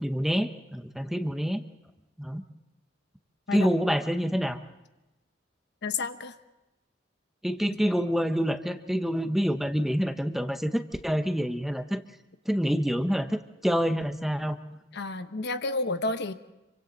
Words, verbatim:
đi mũi né, Phan Thiết mũi né. Đó. Cái gu của bạn sẽ như thế nào? Làm sao cơ? Cái cái cái gu uh, du lịch á, cái gu ví dụ bạn đi biển thì bạn tưởng tượng bạn sẽ thích chơi cái gì, hay là thích thích nghỉ dưỡng, hay là thích chơi, hay là sao? À, theo cái gu của tôi thì